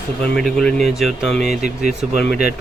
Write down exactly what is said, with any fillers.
super মিডিগুলো নিয়ে যেহেতু আমি এদিক দিয়ে সুপার মিডিয়া